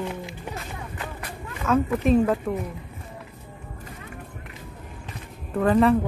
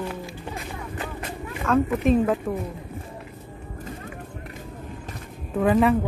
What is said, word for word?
Ang puting bato. Turanang